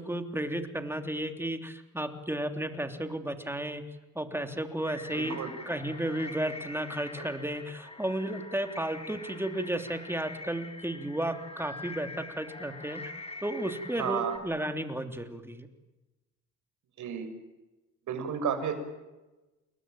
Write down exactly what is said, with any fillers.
को प्रेरित करना चाहिए कि आप जो है अपने पैसे को बचाएँ और पैसे को ऐसे ही बिल्कुल। कहीं पे भी व्यर्थ ना खर्च कर दें। और मुझे लगता है फालतू चीज़ों पे जैसा कि आजकल के युवा काफ़ी पैसा खर्च करते हैं, तो उस पे रोक हाँ। लगानी बहुत ज़रूरी है। जी, बिल्कुल काफ़ी